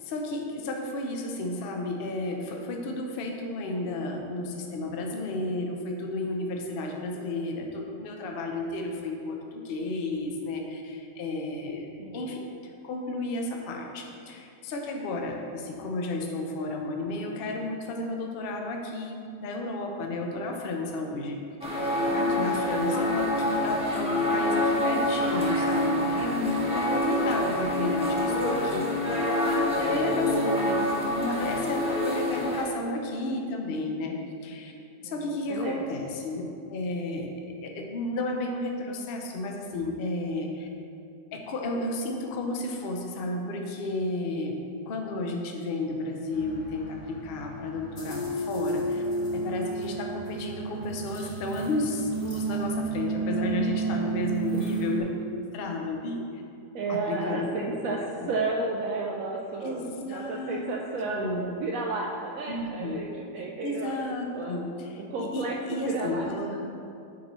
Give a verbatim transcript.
Só que só que foi isso, assim, sabe, eh, foi foi tudo feito ainda no sistema brasileiro, foi tudo em universidade brasileira, todo o meu trabalho inteiro foi em português, né, eh, enfim, concluí essa parte. Só que agora, assim, como eu já estou fora há um ano e meio, eu quero muito fazer meu doutorado aqui na Europa, né, eu estou na França hoje. Aqui na França, que é um país aqui pertinho, sabe, e eu tô convidada também, eu já estou aqui. É, assim, essa é a minha educação aqui também, né. Só que o que que acontece? Eh, não é bem um retrocesso, mas assim, eh, é co eu eu sinto como se fosse, sabe, porque quando a gente vem do Brasil e tenta aplicar para doutorado fora, eh, parece que a gente está competindo com pessoas que estão anos-luz na nossa frente, apesar de a gente estar no mesmo nível, né, mestrado ali, É a aplicando. sensação, né, o nosso nossa sensação Exato. vira-lata, né, a gente tem tem um Exato. um um E complexo e e assim, vira-lata.